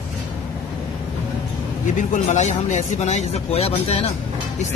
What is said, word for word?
ये बिल्कुल मलाई हमने ऐसी बनाई जैसे खोया बनता है ना, इस